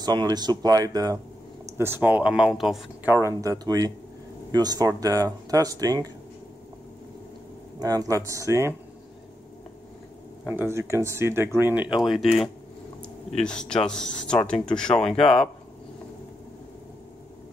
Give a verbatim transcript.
only supply the, the small amount of current that we use for the testing. And let's see, and as you can see, the green L E D is just starting to showing up.